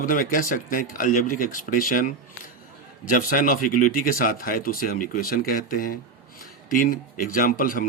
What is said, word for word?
तो मैं कह सकते हैं कि अलजेब्रिक एक्सप्रेशन जब साइन ऑफ इक्वलिटी के साथ आए तो उसे हम इक्वेशन कहते हैं। तीन एग्जाम्पल हम